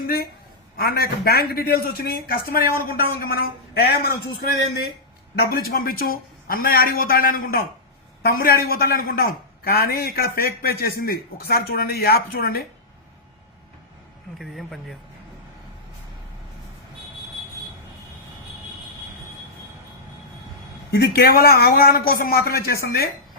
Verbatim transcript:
And bank details వచ్చినాయి. Customer ఏమనుకుంటాం, ఇంకా మనం ఏ మనం చూసుకునేది ఏంది, డబ్బులు ఇచ్చి పంపించు, అన్నయ్య అడిగిపోతాడని అనుకుంటాం, తమ్ముడి అడిగిపోతాడని అనుకుంటాం. కానీ ఇక్కడ ఫేక్ పే చేసింది. ఒకసారి చూడండి, యాప్ చూడండి. ఇది ఏం పని చేయదు. ఇది కేవలం అవగాహన కోసం మాత్రమే చేస్తుంది.